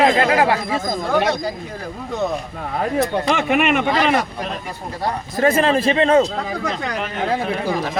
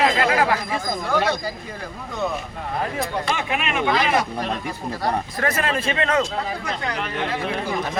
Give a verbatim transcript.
సురేష్ నువ్వు చెప్పాను